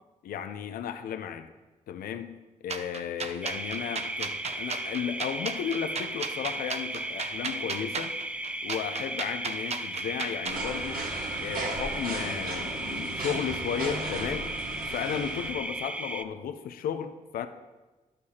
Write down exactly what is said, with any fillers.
يعني أنا أحلام عادي، تمام، آآ يعني أنا كانت أنا ال أو ممكن اللي أفتكره بصراحة يعني كانت أحلام كويسة، وأحب عادي إن هي تتذاع يعني برضه آآ بحُكم شُغلي شوية تمام، فأنا من كتر ما بابقى ساعات ما بابقى مضغوط في الشغل ف